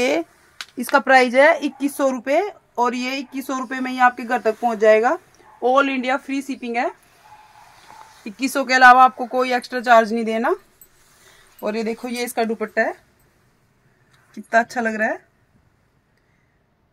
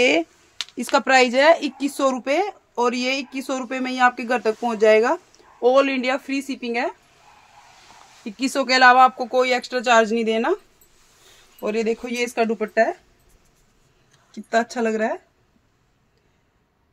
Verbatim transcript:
ये इसका प्राइस है इक्कीस सौ रुपये और ये इक्कीस सौ रुपये में ही आपके घर तक पहुंच जाएगा। ऑल इंडिया फ्री शिपिंग है। इक्कीस सौ के अलावा आपको कोई एक्स्ट्रा चार्ज नहीं देना। और ये देखो ये इसका दुपट्टा है, कितना अच्छा लग रहा है।